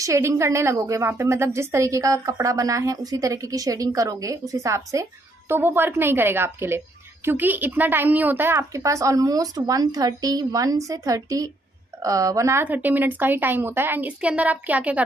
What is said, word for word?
Shading करने लगोगे वहां पे, मतलब जिस तरीके का कपड़ा बना है उसी तरीके की शेडिंग करोगे उस हिसाब से, तो वो वर्क नहीं करेगा आपके लिए, क्योंकि इतना टाइम नहीं होता है आपके पास। ऑलमोस्ट वन थर्टी वन से thirty one hour thirty minutes का ही टाइम होता है। एंड इसके अंदर आप क्या क्या कर